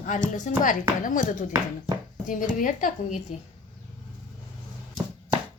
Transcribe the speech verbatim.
आलं लसूण बारीक व्हायला मदत होते त्यानं. जिंबीर बियात टाकून घेते.